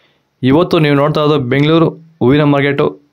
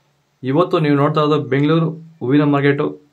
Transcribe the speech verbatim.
ಇವತ್ತು ನೀವು ನೋಡ್ತಾ ಇರೋದು ಬೆಂಗಳೂರು ಹೂವಿನ ಮಾರ್ಕೆಟು